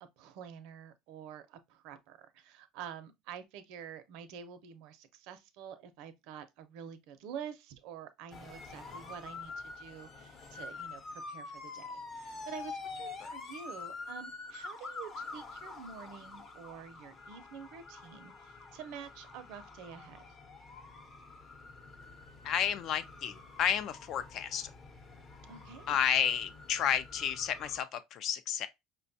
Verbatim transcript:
a planner or a prepper. Um, I figure my day will be more successful if I've got a really good list or I know exactly what I need to do to, you know, prepare for the day. But I was wondering for you, um, how do you tweak your morning or your evening routine to match a rough day ahead? I am like you. I am a forecaster. Okay. I try to set myself up for success.